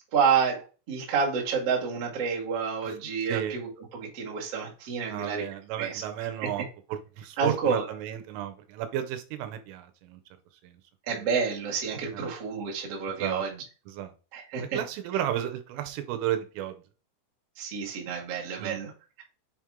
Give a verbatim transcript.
Qua il caldo ci ha dato una tregua oggi, ha Sì. piovuto un pochettino questa mattina, quindi No, l'aria è bene, da me da fresca. me no, for Ancora. sfortunatamente no, perché la pioggia estiva a me piace in un certo senso. È bello, sì, anche il Eh, profumo che c'è dopo la esatto, pioggia. esa è classico bravo, es il classico odore di pioggia. Sì, sì, no, è bello, è Mh. bello.